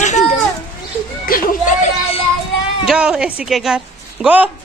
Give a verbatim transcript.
जाओ एसी के घर, गो।